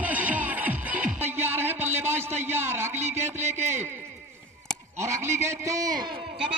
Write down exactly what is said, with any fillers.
तैयार है बल्लेबाज तैयार, अगली गेंद लेके और अगली गेंद को